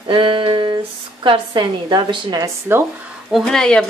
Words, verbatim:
السكر ثاني دا باش نعسلو. وهنايا